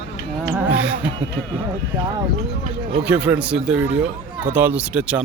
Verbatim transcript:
Okay friends, ఇంతే video. కొత్త వాళ్ళు చూస్తుంటే ఛానల్